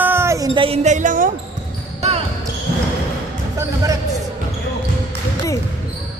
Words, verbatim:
Ay, inday-inday lang oh. Saan na barat?